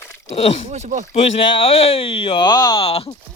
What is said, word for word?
Push, push na. Ay, ah.